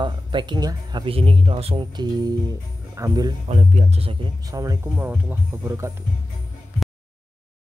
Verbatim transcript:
packing ya. Habis ini langsung diambil oleh pihak jasa kirim. Assalamualaikum warahmatullahi wabarakatuh.